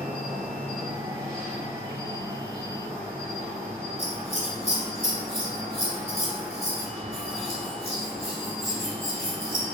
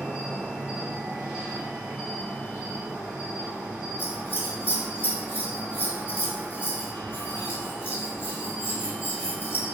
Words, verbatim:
(no speech)